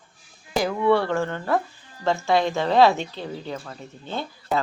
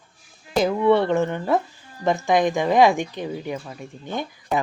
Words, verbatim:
ಹೂವುಗಳನ್ನು ಬರ್ತಾ ಇದ್ದಾವೆ, ಅದಕ್ಕೆ ವಿಡಿಯೋ ಮಾಡಿದ್ದೀನಿ.